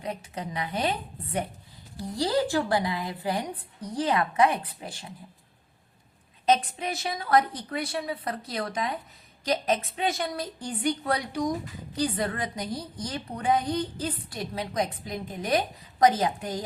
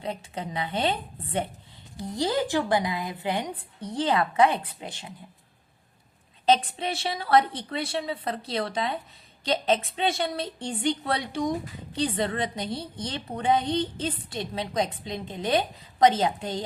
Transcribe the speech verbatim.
Subtract करना है z। ये जो बना है फ्रेंड्स, ये आपका एक्सप्रेशन है। एक्सप्रेशन और इक्वेशन में फर्क ये होता है कि एक्सप्रेशन में इज इक्वल टू की जरूरत नहीं, ये पूरा ही इस स्टेटमेंट को एक्सप्लेन के लिए पर्याप्त है।